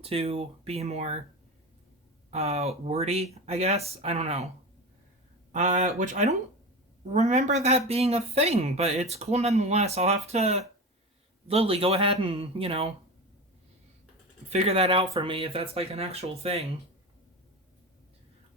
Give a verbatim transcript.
to be more uh, wordy, I guess. I don't know. Uh, which I don't remember that being a thing, but it's cool nonetheless. I'll have to... Lily, go ahead and, you know, figure that out for me if that's like an actual thing.